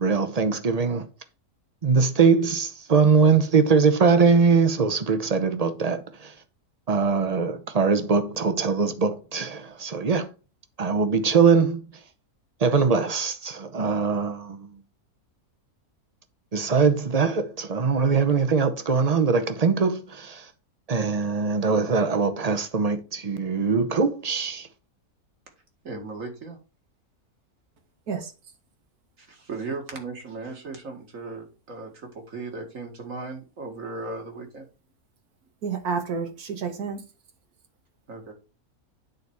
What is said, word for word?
real Thanksgiving in the States on Wednesday, Thursday, Friday. So super excited about that. Uh, car is booked, hotel is booked. So yeah, I will be chilling, having a blast. Um, besides that, I don't really have anything else going on that I can think of. And with that, I will pass the mic to Coach. Hey, Malikia? Yes. With your permission, may I say something to uh, Triple P that came to mind over uh, the weekend? Yeah, after she checks in. Okay.